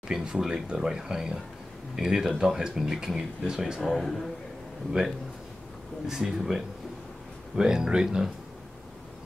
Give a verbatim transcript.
painful leg, the right hind. Uh. You can see the dog has been licking it. That's why it's all wet. You see, wet, wet and red now.